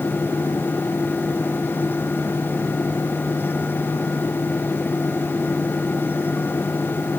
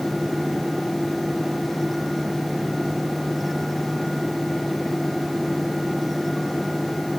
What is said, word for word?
(no speech)